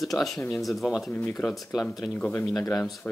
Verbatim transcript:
W międzyczasie między dwoma tymi mikrocyklami treningowymi nagrałem swoje